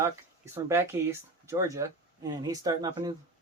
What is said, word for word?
He's from back east, Georgia, and he's starting up a new